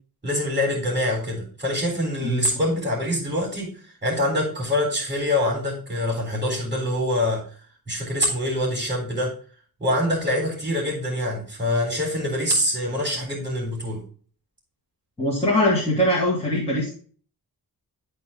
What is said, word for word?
لازم اللعب الجماعي وكده. فانا شايف ان السكواد بتاع باريس دلوقتي، يعني انت عندك كفاراتسخيليا، وعندك رقم حداشر ده اللي هو مش فاكر اسمه ايه، الواد الشاب ده، وعندك لعيبه كتيره جدا يعني. فانا شايف ان باريس مرشح جدا للبطوله. هو الصراحه انا مش متابع قوي فريق باريس